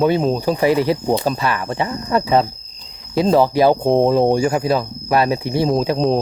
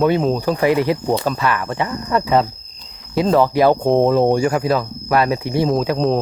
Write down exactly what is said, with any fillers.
บ่มีหมูต้องใส่ได้เฮ็ดปวกกำผ่าป่ะจ้าครับเห็นดอกเดียวโคโลอยู่ครับพี่น้องว่ามันสิมีหมูจักหมู